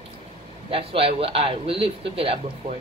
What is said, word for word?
That's why we, uh, we live together before